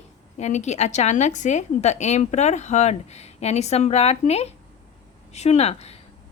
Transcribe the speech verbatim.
यानी कि अचानक से द एम्परर हर्ड यानी सम्राट ने सुना,